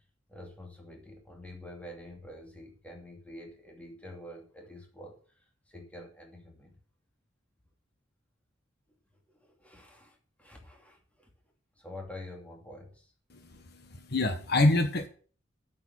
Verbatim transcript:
responsibility. Only by valuing privacy can we create a digital world that is both secure and humane. So, what are your more points? Yeah, I'd like to